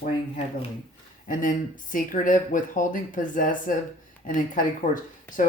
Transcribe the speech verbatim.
weighing heavily. And then secretive, withholding, possessive, and then cutting cords. So